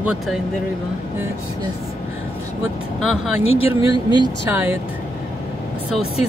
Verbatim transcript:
Water in the river. Yes, yes. Вот, ага, Нигер мельчает. So see